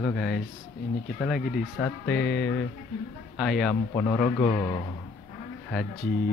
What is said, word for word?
Halo guys, ini kita lagi di Sate Ayam Ponorogo Haji